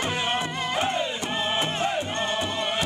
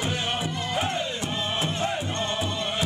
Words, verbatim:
(no speech)